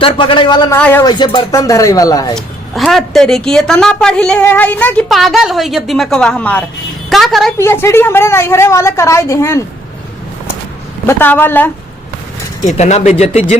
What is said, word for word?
उत्तर पकड़े वाला ना है, वैसे बर्तन धरे वाला है। हाँ तेरे की इतना पढ़ले है ना कि पागल हो गई दिमागवा हमार। का करे पीएचडी हमारे नैहरे वाला कराई देहन, बतावा ला। इतना बेइज्जती